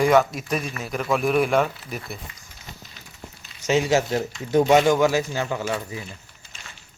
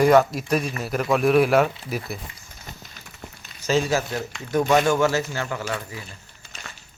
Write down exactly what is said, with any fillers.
इथं देत नाही खरं कॉलीवर गेल्यावर देतोय. साहिल कातर इथं उभारल्या उभारला स्नॅप टाकला वाटतं.